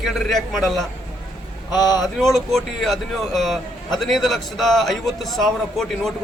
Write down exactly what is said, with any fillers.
ಕೇಳಿದ್ರೆ ರಿಯಾಕ್ಟ್ ಮಾಡಲ್ಲ. ಹದಿನೇಳು ಕೋಟಿ ಹದಿನೇಳು ಹದಿನೈದು ಲಕ್ಷದ ಐವತ್ತು ಸಾವಿರ ಕೋಟಿ ನೋಟು